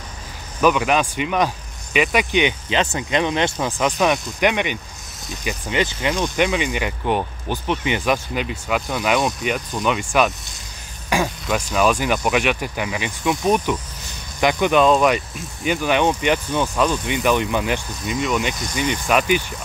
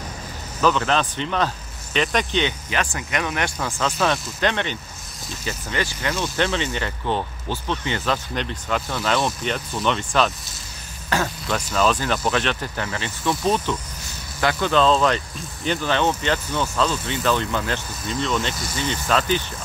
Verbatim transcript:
Dobar dan svima, petak je, ja sam krenuo nešto na sastanak u Temerin i kad sam već krenuo u Temerin i rekao, usput mi je zašto ne bih svratio na najlom pijacu u Novi Sad, koja se nalazi na pogađate Temerinskom putu. Tako da ovaj, idem do najlom pijacu u Novom Sadu, da vidim da li ima nešto zanimljivo, neki zanimljiv satić,